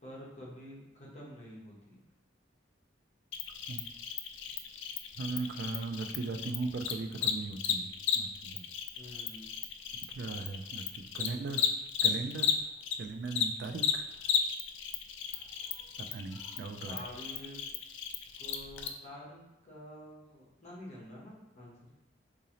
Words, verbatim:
पर कभी खत्म नहीं होती। मैं घटती जाती हूँ पर कभी खत्म नहीं होती। क्या है? कैलेंडर कैलेंडर कैलेंडर नहीं, तारीख, पता नहीं, डाउट है। तारीख को तारीख का उतना नहीं जानना ना आंसर।